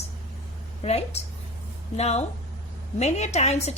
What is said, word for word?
right? Now, many a times it